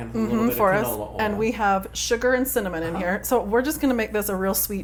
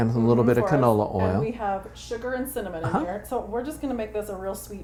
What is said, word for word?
and a mm-hmm, little bit of canola us. oil. And we have sugar and cinnamon uh-huh. in here. So we're just going to make this a real sweet